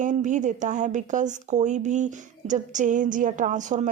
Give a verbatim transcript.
pen भी देता है, बिकॉज कोई भी जब चेंज या ट्रांसफॉर्मेशन